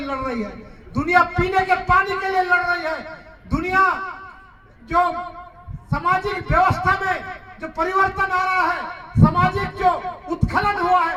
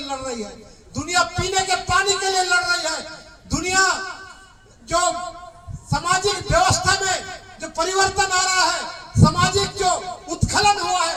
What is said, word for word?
लड़ रही है, दुनिया पीने के पानी के लिए लड़ रही है, दुनिया जो सामाजिक व्यवस्था में जो परिवर्तन आ रहा है, सामाजिक जो उत्खनन हुआ है